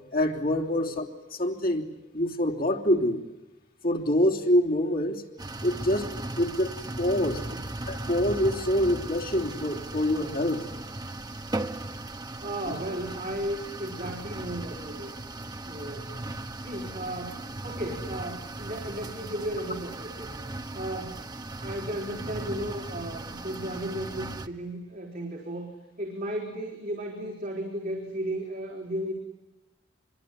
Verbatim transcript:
at work or some, something you forgot to do. For those few moments, it just it just pause. That pause is so refreshing for, for your health. Ah, well, I exactly know what you mean. Uh, see, uh, okay, uh, let, let me give you another perspective. Uh, I can understand, you know, uh, since you haven't done this feeling uh, thing before, it might be, you might be starting to get feeling, uh, doing